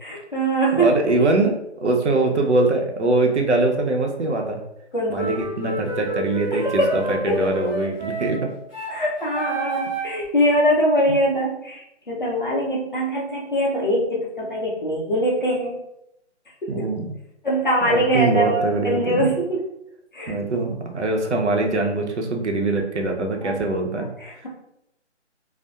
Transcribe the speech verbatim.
और इवन उसमें वो तो बोलता है, वो इतनी डायलॉग से फेमस नहीं हुआ था, कौन सा? मालिक इतना खर्चा कर लिए थे चिप्स का पैकेट वाले हो गए ले लो। हाँ, ये वाला तो बढ़िया था। कहता मालिक इतना खर्चा किया तो एक चिप्स का पैकेट ले ही लेते हैं। उसका मालिक एक्टिंग रहता है बहुत वो तगड़ी होती है। कंजूस। मैं तो, अरे उसका मालिक जानबूझ के उसको गिरवी रख के जाता था, कैसे बोलता है